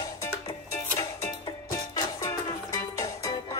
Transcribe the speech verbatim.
(no speech)